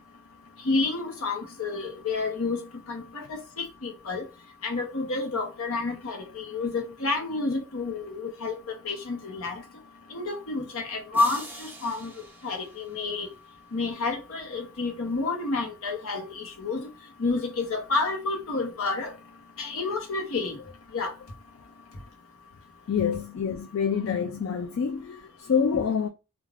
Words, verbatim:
Healing songs uh, were used to comfort the sick people, and uh, today's doctor and therapy use uh, clan music to help the patient relax. In the future, advanced song therapy may may help uh, treat more mental health issues. Music is a powerful tool for uh, emotional healing. Yeah. Yes, yes, very nice, Mansi. So, uh,